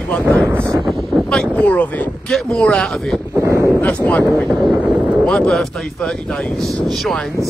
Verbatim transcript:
One days. Make more of it. Get more out of it. That's my point. My birthday, thirty days, shines.